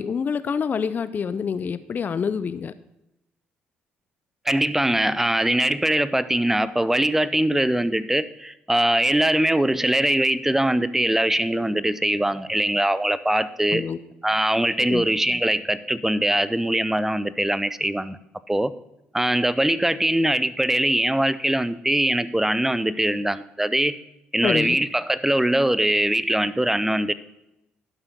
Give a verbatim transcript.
உங்களுக்கான வழிகாட்டிய வந்து நீங்க எப்படி அணுகுவீங்க? கண்டிப்பாங்க. அ அதன் அடிப்படையில பார்த்தீங்கன்னா, இப்ப வழிகாட்டின்றது வந்துட்டு, அ எல்லாருமே ஒரு சிலரை வைத்து தான் வந்துட்டு எல்லா விஷயங்களும் வந்துட்டு செய்வாங்க. இல்லைங்களா? அவங்கள பார்த்து, ஆமாங்க. அ அவங்கள்ட்டேருந்து ம். ஒரு விஷயங்களை கற்றுக்கொண்டு, அது மூலியமா தான் வந்துட்டு எல்லாமே செய்வாங்க. அப்போ, அ அந்த வழிகாட்டியின் அடிப்படையில என் வாழ்க்கையில வந்துட்டு எனக்கு ஒரு அண்ணன் வந்துட்டு இருந்தாங்க. அதாவது என்னோட சரி. வீடு பக்கத்துல உள்ள ஒரு வீட்ல வந்துட்டு ஒரு அண்ணன் வந்து